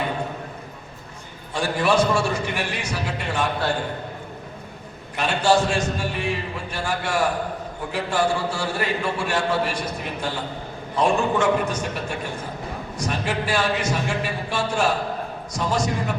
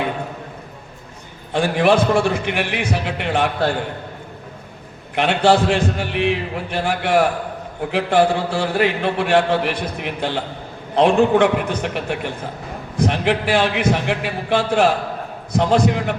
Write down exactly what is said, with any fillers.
ಅದನ್ನು ನಿವಾರಿಸ್ಕೊಳ್ಳೋ ದೃಷ್ಟಿನಲ್ಲಿ ಸಂಘಟನೆಗಳಾಗ್ತಾ ಇದ್ದಾವೆ. ಕನಕದಾಸರ ಹೆಸರಿನಲ್ಲಿ ಒಂದು ಜನಾಂಗ ಒಗ್ಗಟ್ಟಾದ್ರು ಅಂತಂದ್ರೆ ಇನ್ನೊಬ್ಬರು ಯಾಕೆ ನಾವು ದ್ವೇಷಿಸ್ತೀವಿ ಅಂತಲ್ಲ, ಅವ್ರನ್ನೂ ಕೂಡ ಪ್ರೀತಿಸ್ತಕ್ಕಂಥ ಕೆಲಸ ಸಂಘಟನೆ ಆಗಿ ಸಂಘಟನೆ ಮುಖಾಂತರ ಸಮಸ್ಯೆಗಳನ್ನ